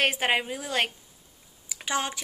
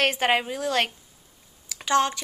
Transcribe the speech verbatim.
that I really like talk to